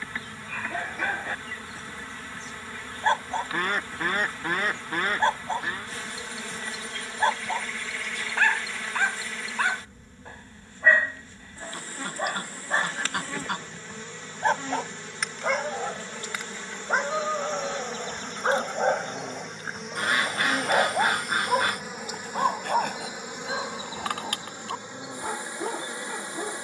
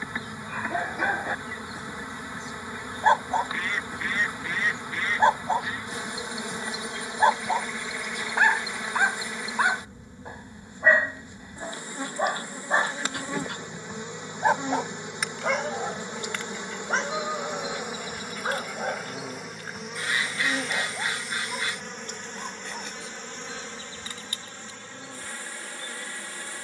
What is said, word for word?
(no speech)